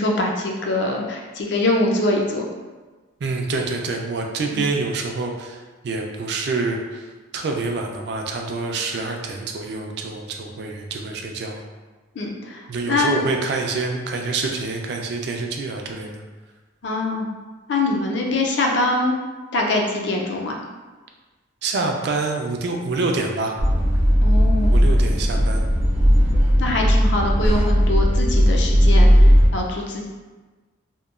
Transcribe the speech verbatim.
说把几个几个任务做一做。嗯，对对对，我这边有时候也不是特别晚的话，差不多十二点左右就就会就会睡觉。嗯，就有时候我那会看一些看一些视频，看一些电视剧啊之类的。啊，那你们那边下班大概几点钟啊？下班五六五六点吧，五哦，六点下班。那还挺好的，会有很多自己的时间，然后做自